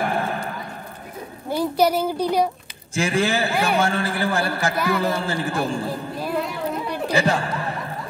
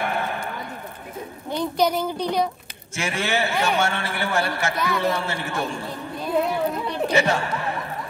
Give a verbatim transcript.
ചെറിയ സമ്മാനമാണെങ്കിലും വല്ല കട്ടിയുള്ളതാണെന്ന് എനിക്ക് തോന്നുന്നു കേട്ടാ.